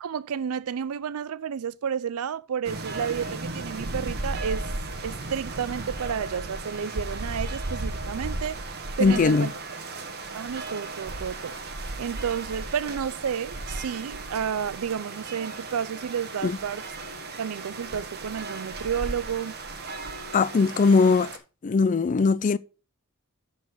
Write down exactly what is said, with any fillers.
Como que no he tenido muy buenas referencias por ese lado, por eso la dieta que tiene mi perrita es estrictamente para ella, o sea, se le hicieron a ella específicamente, tienen las Entiendo. recomendaciones, todo, todo, todo, todo. Entonces, pero no sé si, ah, digamos, no sé, en tu caso, si les das barbs, también consultaste con algún nutriólogo. Ah, como no, no tiene